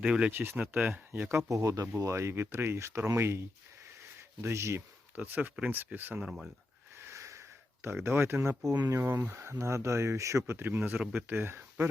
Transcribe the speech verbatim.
дивлячись на те, яка погода була, і вітри, і шторми, і дощі, то це в принципі все нормально. Так, давайте напомню вам, нагадаю, що потрібно зробити перед